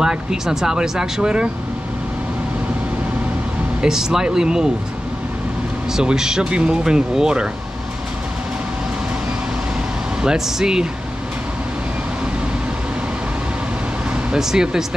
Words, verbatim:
black piece on top of this actuator is slightly moved. So we should be moving water. Let's see. Let's see if this thing